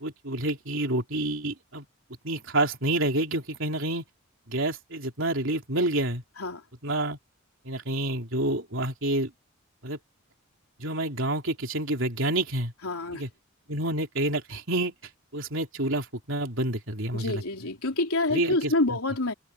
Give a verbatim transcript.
वो चूल्हे की रोटी अब उतनी ख़ास नहीं रह गई क्योंकि कहीं न कहीं गैस से जितना रिलीफ़ मिल गया है, हाँ, उतना कहीं न कहीं जो वहाँ के मतलब जो हमारे गाँव के किचन के वैज्ञानिक हैं, हाँ। ठीक है? उन्होंने कहीं न कहीं उसमें चूल्हा फूँकना बंद कर दिया मुझे जी, जी, लगता है। जी। क्योंकि क्या है कि रेयर केस उसमें में चलता है। बहुत मेहनत